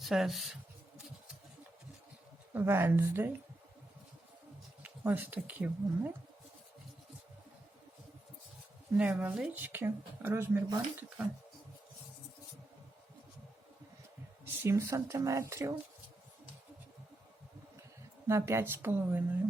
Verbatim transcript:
Це Wednesday. Ось такі вони. Невеличкі. Розмір бантика сім сантиметрів на п'ять з половиною.